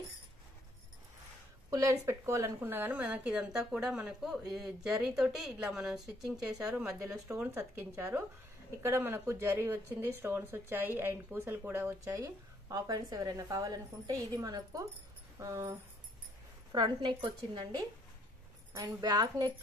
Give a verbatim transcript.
Full hands పెట్టుకోవాలనుకున్నా కానీ మనకి ఇదంతా కూడా మనకు జరీతోటి ఇట్లా మనం స్టిచ్చింగ్ చేశారు, మధ్యలో స్టోన్స్ అతికించారు. ఇక్కడ మనకు జరీ వచ్చింది, స్టోన్స్ వచ్చాయి అండ్ పూసలు కూడా వచ్చాయి. హాఫ్ హ్యాండ్స్ ఎవరైనా కావాలనుకుంటే ఇది మనకు ఫ్రంట్ నెక్ వచ్చిందండి. And back neck